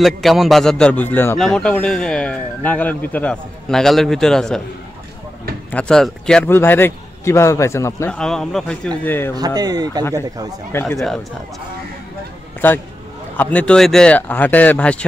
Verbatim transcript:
কেমন বাজার দর বুঝলেন আপনি? না মোটামুটি নাগালের ভিতরে আছে। নাগালের ভিতরে আছে। আচ্ছা কেয়ারফুল ভাইরে কিভাবে পাইছেন আপনি? আমরা পাইছি ওই যে হাটে কালকে দেখা হইছে। কালকে দেখা হইছে। আচ্ছা আচ্ছা। আচ্ছা আপনি তো এই যে হাটে ভাই